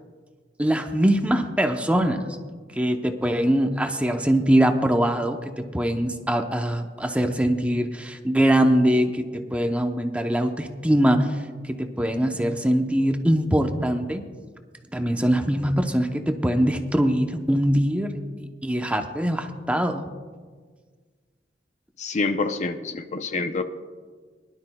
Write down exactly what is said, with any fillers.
las mismas personas que te pueden hacer sentir aprobado, que te pueden a- a- hacer sentir grande, que te pueden aumentar el autoestima, que te pueden hacer sentir importante, también son las mismas personas que te pueden destruir, hundir y y dejarte devastado. cien por ciento, cien por ciento.